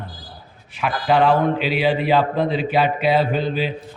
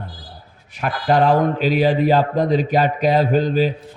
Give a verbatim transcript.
সাতটা round area দিয়ে আপনাদেরকে আটকায়া ফেলবে।